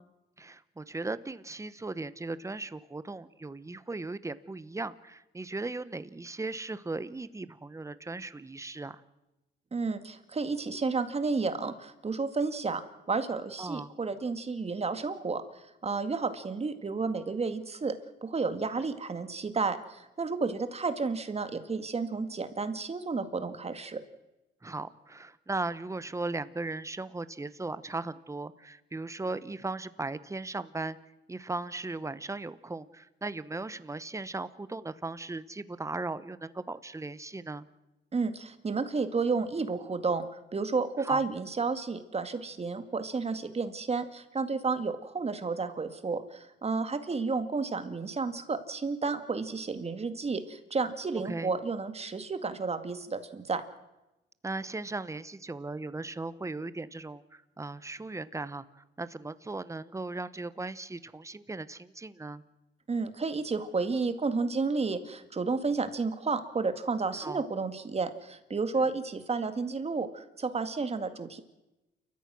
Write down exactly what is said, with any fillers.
我觉得定期做点这个专属活动，友谊会有一点不一样。你觉得有哪一些适合异地朋友的专属仪式啊？嗯，可以一起线上看电影、读书分享、玩儿小游戏，哦，或者定期语音聊生活。呃，约好频率，比如说每个月一次，不会有压力，还能期待。那如果觉得太正式呢，也可以先从简单轻松的活动开始。好。那如果说两个人生活节奏啊差很多，比如说一方是白天上班，一方是晚上有空，那有没有什么线上互动的方式，既不打扰又能够保持联系呢？嗯，你们可以多用异步互动，比如说互发好。语音消息、短视频或线上写便签，让对方有空的时候再回复。嗯、还可以用共享云相册、清单或一起写云日记，这样既灵 OK。活又能持续感受到彼此的存在。那线上联系久了，有的时候会有一点这种呃疏远感哈。那怎么做能够让这个关系重新变得亲近呢？嗯，可以一起回忆共同经历，主动分享近况，或者创造新的好。互动体验，比如说嗯。一起翻聊天记录，策划线上的主题